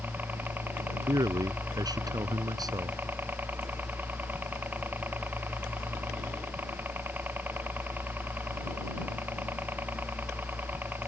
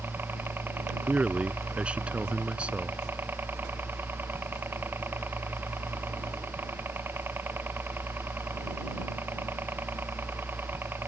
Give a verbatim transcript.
Clearly, I should tell him myself.